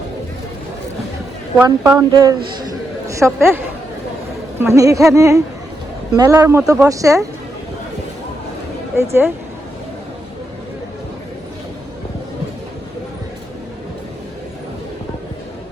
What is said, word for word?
One পাউন্ডের শপে, মানে এখানে মেলার মতো বসে। এই যে